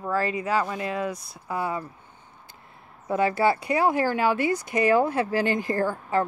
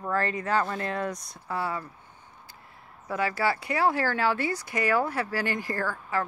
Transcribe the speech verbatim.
variety that one is. Um, but I've got kale here. Now these kale have been in here a